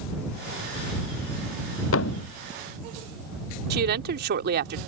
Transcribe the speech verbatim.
She had entered shortly after